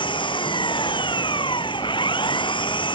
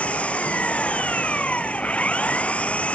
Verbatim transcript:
(no speech)